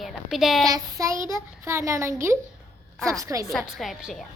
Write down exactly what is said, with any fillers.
പിന്നെ side fan ആണെങ്കിൽ subscribe subscribe ചെയ്യാം.